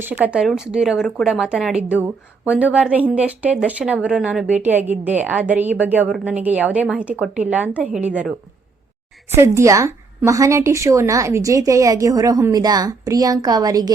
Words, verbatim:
ನಿರ್ದೇಶಕ ತರುಣ್ ಸುಧೀರ್ ಅವರು ಕೂಡ ಮಾತನಾಡಿದ್ದು, ಒಂದು ವಾರದ ಹಿಂದೆಯಷ್ಟೇ ದರ್ಶನ್ ಅವರು ನಾನು ಭೇಟಿಯಾಗಿದ್ದೆ, ಆದರೆ ಈ ಬಗ್ಗೆ ಅವರು ನನಗೆ ಯಾವುದೇ ಮಾಹಿತಿ ಕೊಟ್ಟಿಲ್ಲ ಅಂತ ಹೇಳಿದರು. ಸದ್ಯ ಮಹಾನಟಿ ಶೋನ ವಿಜೇತೆಯಾಗಿ ಹೊರಹೊಮ್ಮಿದ ಪ್ರಿಯಾಂಕಾ ಅವರಿಗೆ